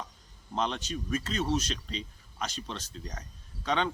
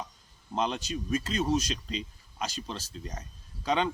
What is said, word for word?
मालाची विक्री होऊ शकते अशी परिस्थिती आहे. कारण